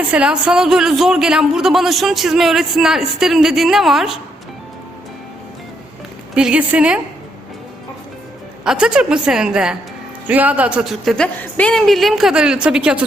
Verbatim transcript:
Mesela sana böyle zor gelen, burada bana şunu çizmeyi öğretsinler isterim dediğin ne var? Bilge senin? Atatürk mü senin de? Rüya da Atatürk dedi. Benim bildiğim kadarıyla tabii ki Atatürk.